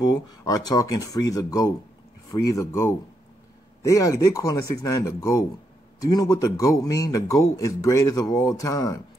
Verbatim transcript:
people are talking free the GOAT. Free the GOAT. They are they calling six nine the GOAT. Do you know what the GOAT mean? The GOAT is greatest of all time.